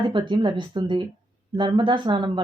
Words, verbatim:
ఆధిపత్యం లభిస్తుంది. నర్మదా స్నానం